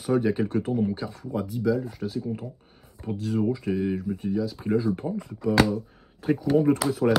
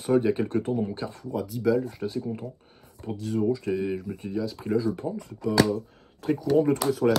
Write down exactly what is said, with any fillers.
solde il y a quelques temps dans mon Carrefour à dix balles, j'étais assez content. Pour dix euros, je me suis dit à ce prix-là, je le prends. C'est pas très courant de le trouver sur la